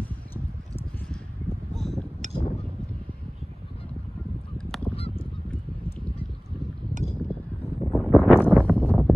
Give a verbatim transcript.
(no speech)